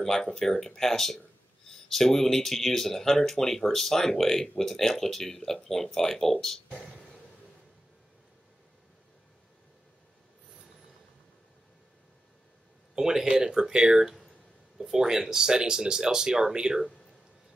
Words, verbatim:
microfarad capacitor. So we will need to use a one hundred twenty hertz sine wave with an amplitude of zero point five volts. I went ahead and prepared beforehand the settings in this L C R meter.